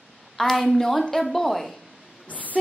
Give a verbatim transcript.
I am not a boy.